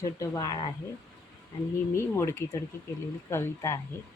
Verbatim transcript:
छोटं बाळ आहे आणि ही मी मोडकी तोडकी केलेली कविता आहे.